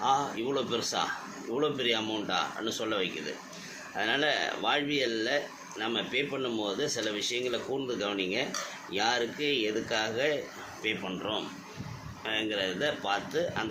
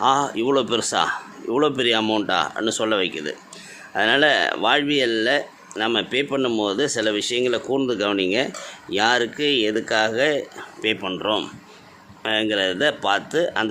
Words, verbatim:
ஆ இவ்வளோ பெருசா, இவ்வளோ பெரிய அமௌண்ட்டான்னு சொல்ல வைக்குது. அதனால் வாழ்வியலில் நம்ம பே பண்ணும்போது சில விஷயங்களை கூர்ந்து கவனிங்க. யாருக்கு எதுக்காக பே பண்ணுறோம் ங்கிறத பார்த்து அந்த